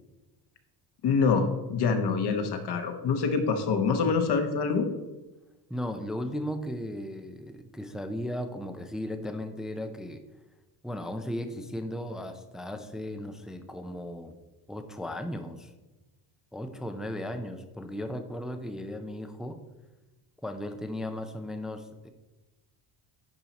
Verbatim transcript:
No, ya no, ya lo sacaron. No sé qué pasó. ¿Más o menos sabes algo? No, lo último que, que sabía como que así directamente era que, bueno, aún seguía existiendo hasta hace, no sé, como ocho años, ocho o nueve años, porque yo recuerdo que llevé a mi hijo cuando él tenía más o menos